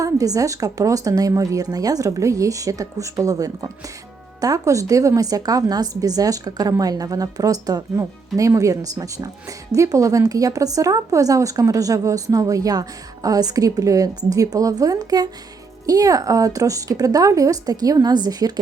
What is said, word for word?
Бізешка просто неймовірна, я зроблю їй ще таку ж половинку. Також дивимося, яка в нас бізешка карамельна, вона просто ну, неймовірно смачна. Дві половинки я процарапую, залишками рожевої основи я е, скріплюю дві половинки і е, трошечки придавлюю, ось такі у нас зефірки